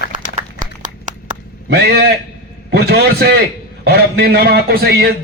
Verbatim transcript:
मैं ये पुरजोर से और अपनी नम आंखों से ये